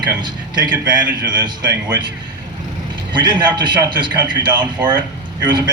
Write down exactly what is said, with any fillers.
take advantage of this thing, which we didn't have to shut this country down for it. It was a